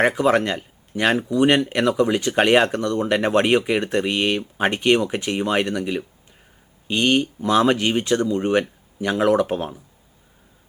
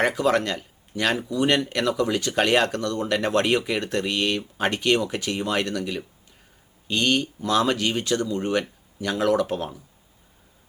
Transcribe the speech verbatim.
വഴക്ക് പറഞ്ഞാൽ ഞാൻ കൂനൻ എന്നൊക്കെ വിളിച്ച് കളിയാക്കുന്നത് കൊണ്ട് എന്നെ വടിയൊക്കെ എടുത്തെറിയുകയും അടിക്കുകയും ഒക്കെ ചെയ്യുമായിരുന്നെങ്കിലും ഈ മാമ ജീവിച്ചത് മുഴുവൻ ഞങ്ങളോടൊപ്പമാണ്.